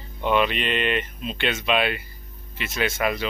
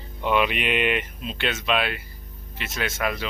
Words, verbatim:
और ये मुकेश भाई पिछले साल जो